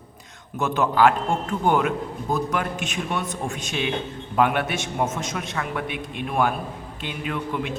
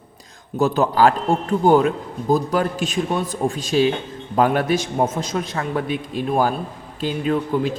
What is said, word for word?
গত আট অক্টোবর বুধবার কিশোরগঞ্জ অফিসে বাংলাদেশ মফস্বল সাংবাদিক ইউনিয়ন কেন্দ্রীয় কমিটি